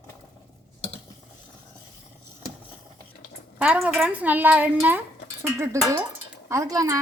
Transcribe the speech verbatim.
பாருங்கள் ஃப்ரெண்ட்ஸ், நல்லா எண்ணெய் சுட்டுட்டுது. அதுக்குள்ள நான்